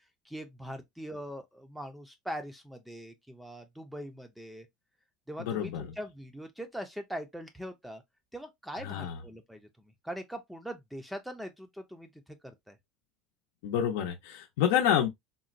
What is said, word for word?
की एक भारतीय अ, माणूस पॅरिसमध्ये किंवा दुबईमध्ये जेव्हा तुम्ही बरोबर. तुमच्या व्हिडिओचेच असे टायटल ठेवता, तेव्हा काय भान हां. ठेवलं पाहिजे तुम्ही? कारण एका पूर्ण देशाचं नेतृत्व तुम्ही तिथे करताय. बरोबर आहे. बघा ना